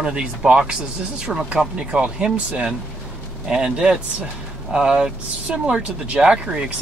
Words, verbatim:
One of these boxes. This is from a company called Himson, and it's uh, similar to the Jackery,